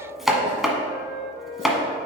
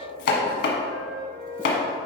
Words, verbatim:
(no speech)